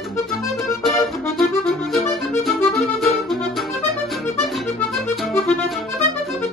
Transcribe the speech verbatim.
(no speech)